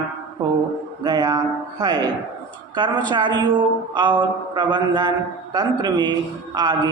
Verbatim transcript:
हो गया है। कर्मचारियों और प्रबंधन तंत्र में आगे